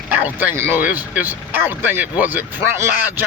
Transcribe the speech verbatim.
I was thinking, no, it's, it's, I was thinking, was it Frontline